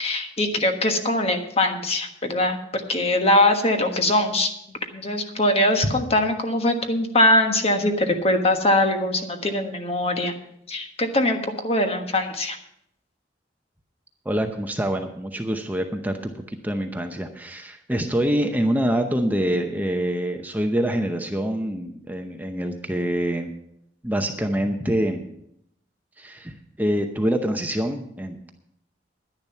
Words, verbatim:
Y creo que es como la infancia, ¿verdad? Porque es la base de lo que somos. Entonces, ¿podrías contarme cómo fue tu infancia, si te recuerdas algo, si no tienes memoria? Cuéntame un poco de la infancia. Hola, ¿cómo está? Bueno, con mucho gusto voy a contarte un poquito de mi infancia. Estoy en una edad donde eh, soy de la generación en, en el que básicamente eh, tuve la transición en-